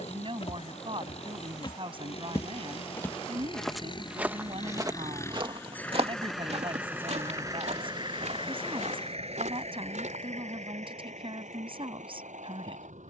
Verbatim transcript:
and no more had thought of building his house on dry land, than he would think of building one in a pond. Everybody likes his own way best. Besides, by that time they will have learned to take care of themselves. Heard it.